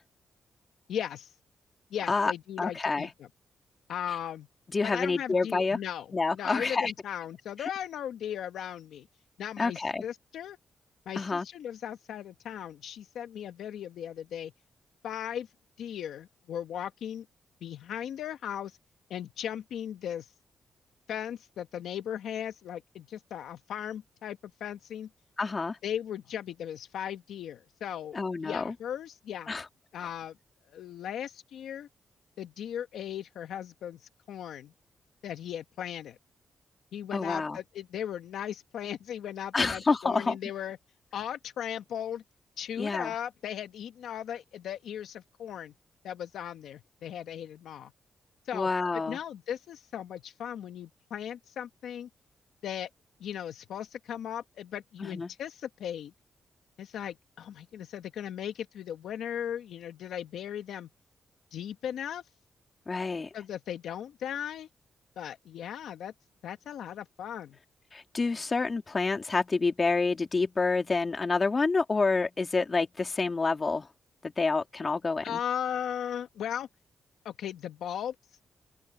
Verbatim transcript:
Yes. Yes, Ah, I do like to eat okay. them. Um, Do you but have I any don't have deer by deer you? no, No, no, I live in okay. town, so there are no deer around me. Now my Okay. sister my Uh-huh. sister lives outside of town. She sent me a video the other day. five deer were walking behind their house and jumping this fence that the neighbor has, like, it just a a farm type of fencing. Uh-huh. They were jumping there was five deer. So, Oh, yeah, no. hers yeah. Uh, last year, the deer ate her husband's corn that he had planted. He Oh, went out wow. but it they were nice plants, he went out there that morning, they were all trampled, chewed Yeah. up, they had eaten all the the ears of corn that was on there. They had ate 'em all. So but Wow. no, this is so much fun when you plant something that, you know, is supposed to come up, eh, but you Uh-huh. anticipate. It's like, "Oh my goodness, are they gonna make it through the winter?" You know, "Did I bury them deep enough Right. so that they don't die?" But, yeah, that's that's a lotta fun. Do certain plants have to be buried deeper than another one, or is it, like, the same level that they all can all go in? Uh, well, okay, the bulbs